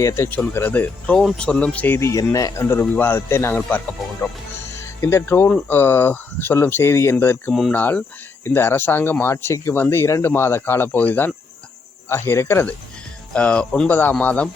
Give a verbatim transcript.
சொல்கிறது. ட்ரோன் சொல்லும் செய்தி என்ன என்ற விவாதத்தை நாங்கள் பார்க்க போகின்றோம். இந்த ட்ரோன் சொல்லும் செய்தி என்பதற்கு முன்னால் இந்த அரசாங்கம் ஆட்சிக்கு வந்து இரண்டு மாத காலப்பகுதி தான் ஆகியிருக்கிறது. ஒன்பதாம் மாதம்